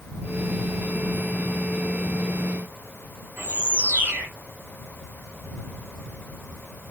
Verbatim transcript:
(no speech)